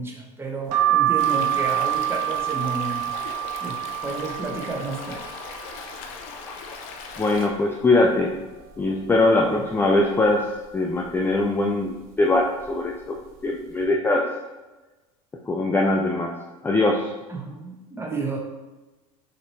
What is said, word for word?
pero entiendo que ahorita no es el momento. Puedes platicar más tarde. Bueno, pues cuídate y espero la próxima vez puedas eh, mantener un buen debate sobre esto, porque me dejas con ganas de más. Adiós. Adiós.